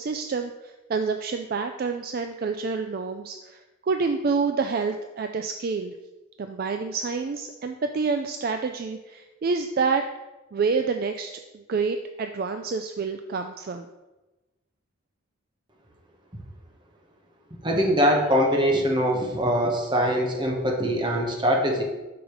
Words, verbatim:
system, consumption patterns, and cultural norms could improve the health at a scale. Combining science, empathy, and strategy is that where the next great advances will come from. I think that combination of uh, science, empathy, and strategy